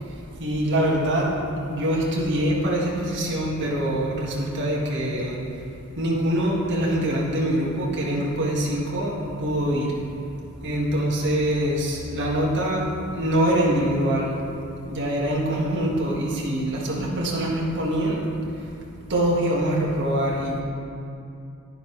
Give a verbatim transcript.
Y la verdad, yo estudié para esa exposición, pero resulta de que ninguno de los integrantes de mi grupo, que era un grupo de cinco, pudo ir. Entonces, la nota no era individual, ya era en conjunto, y si las otras personas no exponían, todos íbamos a reprobar.